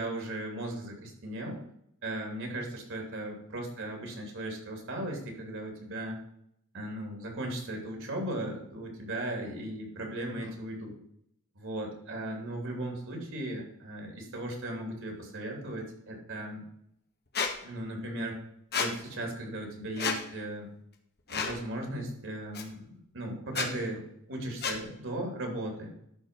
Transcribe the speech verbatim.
когда уже мозг закостенел. Э, мне кажется, что это просто обычная человеческая усталость, и когда у тебя, э, ну, закончится эта учеба, то у тебя и проблемы эти уйдут. Вот, э, но в любом случае, э, из того, что я могу тебе посоветовать, это, ну, например, вот сейчас, когда у тебя есть э, возможность, эм, ну, пока ты учишься до работы,